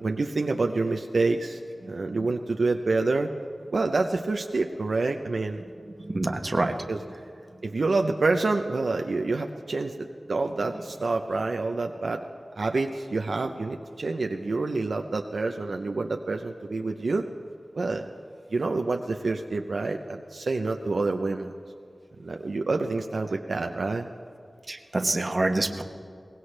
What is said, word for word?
When you think about your mistakes, uh, you wanted to do it better. Well, that's the first tip, correct? I mean, That's right. because if you love the person, well, you, you have to change the, all that stuff, right? All that bad habits you have, you need to change it. If you really love that person and you want that person to be with you, well, you know what's the first tip, right? And say no to other women. Like, you, everything starts with that, right? That's the hardest